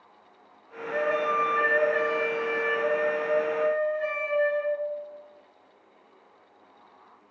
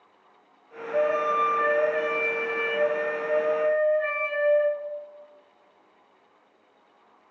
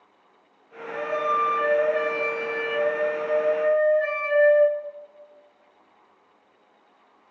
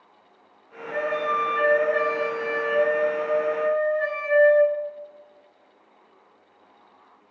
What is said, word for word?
(no speech)